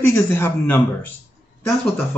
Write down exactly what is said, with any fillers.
Because they have numbers. That's what the